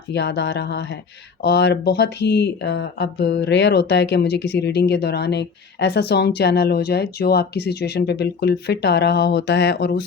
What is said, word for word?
याद आ रहा है और बहुत ही अ, अब रेयर होता है कि मुझे किसी रीडिंग के दौरान एक ऐसा सॉन्ग चैनल हो जाए जो आपकी सिचुएशन पे बिल्कुल फिट आ रहा होता है और उस